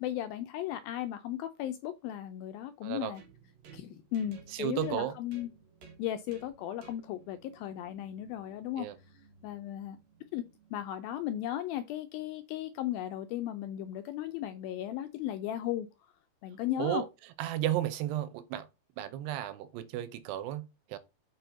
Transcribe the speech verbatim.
Bây giờ bạn thấy là ai mà hông có Facebook là người đó cũng Là đâu? là, kiểu ừm, kiểu, Siêu giống tối như là cổ. không yeah, siêu tối cổ là không thuộc về cái thời đại này nữa rồi á, đúng hông? Yeah. Và và mà hồi đó mình nhớ nha, cái cái cái công nghệ đầu tiên mà mình dùng để kết nối với bạn bè á, đó chính là Yahoo, bạn có nhớ hông? Ủa? À, Yahoo Messenger, ôi, bạn bạn đúng là một người chơi kỳ cựu luôn á, thiệt.